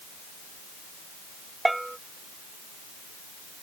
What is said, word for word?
(no speech)